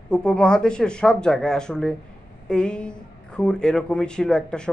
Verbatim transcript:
উপমহাদেশের সব জায়গায় আসলে এই খুর এরকমই ছিল একটা